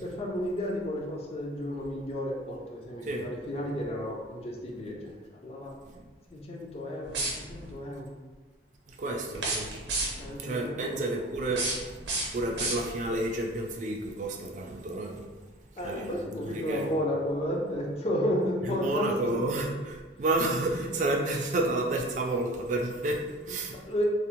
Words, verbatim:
Per farvi un'idea di quale fosse il giorno migliore, otto esempi sì. Finali finali che erano ingestibili, cioè, allora, seicento euro, seicento euro. Questo, cioè pensa che pure, pure per la finale di Champions League costa tanto, no? Eh, Monaco, eh, Monaco, ma sarebbe stata la terza volta per me.